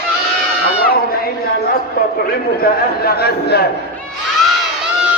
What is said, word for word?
اللهم إنا نستطعمك أهل غزة